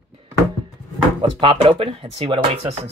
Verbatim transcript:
Let's pop it open and see what awaits us inside.